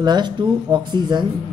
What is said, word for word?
plus two oxygen